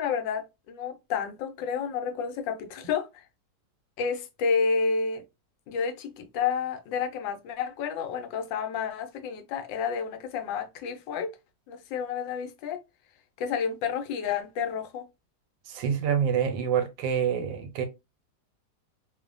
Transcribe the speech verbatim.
La verdad, no tanto, creo, no recuerdo ese capítulo. Este, yo de chiquita, de la que más me acuerdo, bueno, cuando estaba más pequeñita, era de una que se llamaba Clifford. No sé si alguna vez la viste, que salió un perro gigante rojo. Sí, sí la miré, igual que, que